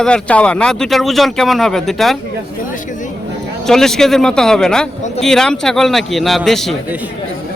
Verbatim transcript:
হাজার চাওয়া না। দুইটার ওজন কেমন হবে? দুইটার চল্লিশ কেজির মতো হবে না? কি রাম ছাগল নাকি না দেশি?